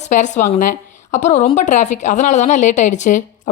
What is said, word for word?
Sparse வாங்கினேன். அப்புறம் ரொம்ப டிராஃபிக், அதனால தானே லேட் ஆகிடுச்சு.